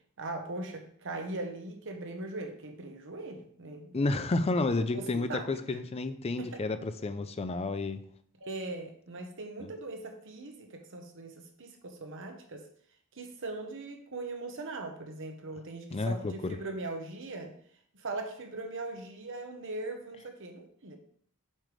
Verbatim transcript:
Ah, poxa, caí ali e quebrei meu joelho. Quebrei o joelho, né? Não, não, mas eu digo que tem muita coisa que a gente nem entende que era para ser emocional e. É, mas tem muita doença física, que são as doenças psicossomáticas, que são de cunho emocional. Por exemplo, tem gente que Ah, que sofre de loucura. fibromialgia, fala que fibromialgia é um nervo, não sei o quê.